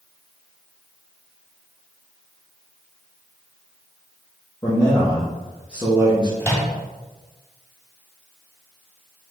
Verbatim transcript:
From then on, Soleim's